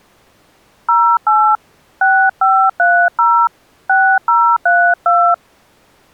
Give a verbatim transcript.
(no speech)